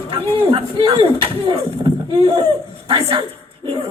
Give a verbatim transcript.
Thanks,